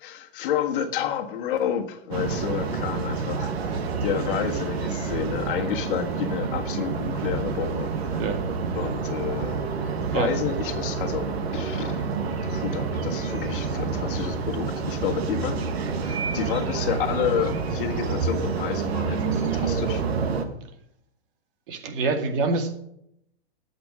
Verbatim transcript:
From the top rope, weißt du, da kam einfach der Reise in die Szene, eingeschlagen wie eine absolut nukleare Bombe. Ja. Und äh, Reise, ich muss, also, das ist wirklich ein fantastisches Produkt. Ich glaube immer, die waren bisher alle, jede Generation von Reise war einfach fantastisch. Ich, ja, wir haben das